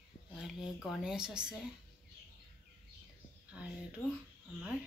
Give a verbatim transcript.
তাহলে গণেশ আছে আর এটো আমার